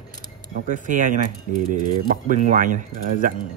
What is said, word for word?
nó cái phe như này để để bọc bên ngoài như này, dạng